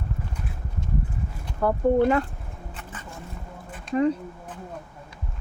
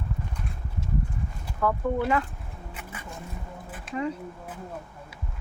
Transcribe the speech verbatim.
ขอปูเนาะ